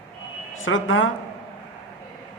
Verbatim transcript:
श्रद्धा